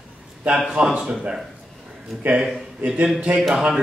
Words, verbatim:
that constant there. Okay? It didn't take a hundred